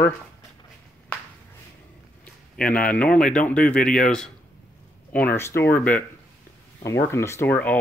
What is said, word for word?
And I normally don't do videos on our store, but I'm working the store all